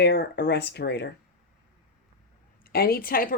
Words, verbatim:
wear a respirator. Any type of